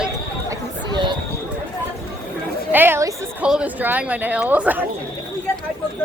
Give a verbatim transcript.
Like, I can see it. Hey, at least this cold is drying my nails.